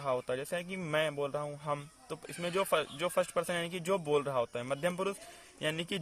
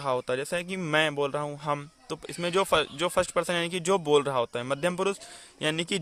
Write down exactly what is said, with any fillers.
रहा होता है, जैसे कि मैं बोल रहा हूँ हम, तो इसमें जो जो फर्स्ट पर्सन यानी कि जो बोल रहा होता है, मध्यम पुरुष यानी कि